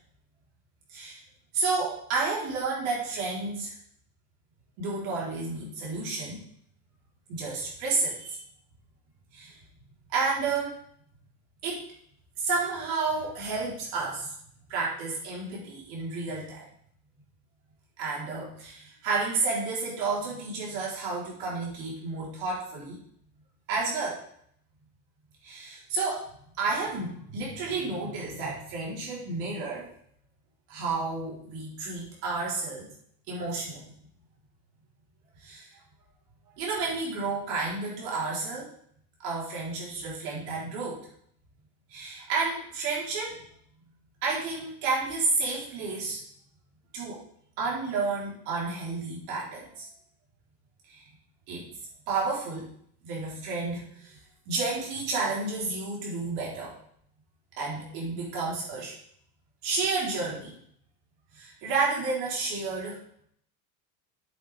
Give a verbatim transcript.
So I have learned that friends don't always need solution, just presence. And um, it somehow helps us practice empathy in real time. And uh, having said this, it also teaches us how to communicate more thoughtfully as well. So I have literally noticed that friends should mirror how we treat ourselves emotionally. You know, when we grow kinder to ourselves, our friendships reflect that growth. And friendship, I think, can be a safe place to unlearn unhealthy patterns. It's powerful when a friend gently challenges you to do better and it becomes a sh- shared journey rather than a shared